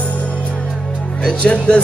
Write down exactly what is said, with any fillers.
أجد